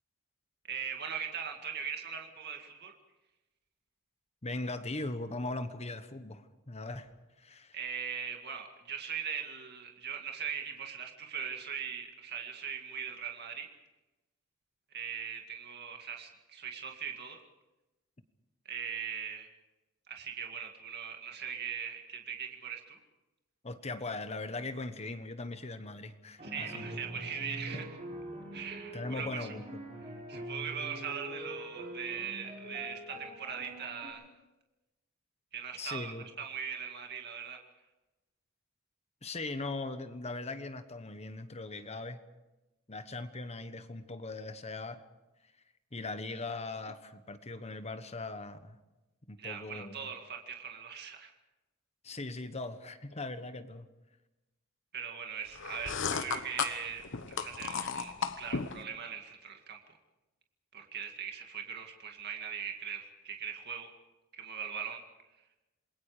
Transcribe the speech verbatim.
Eh, bueno, ¿qué tal, Antonio? ¿Quieres hablar un poco de fútbol? Venga, tío, vamos a hablar un poquillo de fútbol. A ver. Eh, bueno, yo soy del... Yo no sé de qué equipo serás tú, pero yo soy... O sea, yo soy muy del Real Madrid. Eh, tengo... O sea, s- soy socio y todo. Eh, así que bueno, tú no, no sé de qué, qué- de qué equipo eres tú. Hostia, pues la verdad que coincidimos. Yo también soy del Madrid. Sí, coincidimos muy bien. Tenemos Bueno, pues buenos sup- gustos. supongo que podemos hablar de lo... de, de esta temporadita que no ha estado, no ha Sí, estado muy bien el Madrid, la verdad. sí, no, de- la verdad que no ha estado muy bien dentro de lo que cabe. La Champions ahí dejó un poco de desear. Y la Liga, uf, el partido con el Barça, un Ya, bueno, poco. todos los partidos con el Barça. Sí, sí, todo. La verdad que todo. Pero bueno, es, a ver, yo creo que, o sea, tenemos un, un claro problema en el centro del campo, porque desde que se fue Kroos, pues no hay nadie que cree, que cree juego, que mueva el balón,